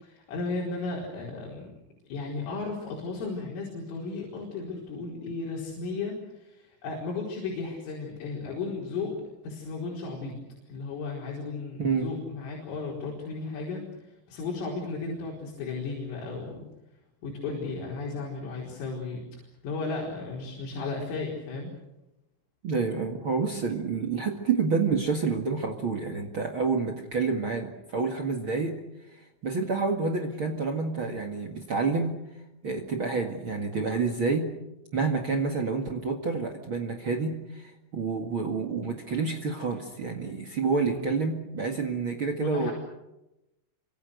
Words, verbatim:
ألا وهي إن أنا آمم، يعني أعرف أتواصل مع الناس بطريقة تقدر تقول إيه، رسمية، آآ ما أكونش بجح زي ما بيتقال، أكون ذوق بس ما أكونش عبيط، اللي هو أنا عايز أكون إمم. ذوق معاك آه لو طلبت منّي حاجة، بس ما أكونش عبيط إنّك أنت تقعد تستغلّني بقى و وتقول لي أنا عايز أعمل وعايز أسوي، اللي هو لأ، مش مش على قفايا، فاهم؟ أيوه، أيوه. هو بُص ال الحتّة دي بتبان من الشخص اللي قدّامك على طول، يعني أنت أول ما تتكلّم معاه في أول خمس دقايق، بس أنت حاول بقدر الإمكان طالما أنت يعني بتتعلّم آآ تبقى هادي، يعني تبقى هادي إزاي؟ مهما كان مثلًا لو أنت متوتّر لأ، تبان إنّك هادي و و و وما تتكلّمش كتير خالص، يعني سيبه هو اللي يتكلّم بحيث إن كده، كده كل حق. هو